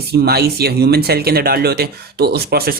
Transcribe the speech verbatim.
किसी माइस या human cell के अंदर डाल रहे होते हैं तो उस प्रोसेस